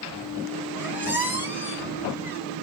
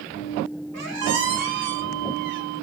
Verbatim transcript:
(no speech)